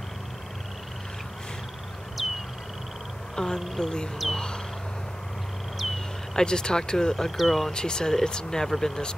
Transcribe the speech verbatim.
Unbelievable. I just talked to a girl and she said it's never been this